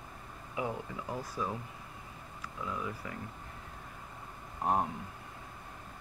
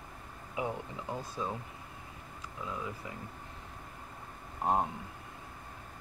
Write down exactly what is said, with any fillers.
Oh, and also, another thing, um,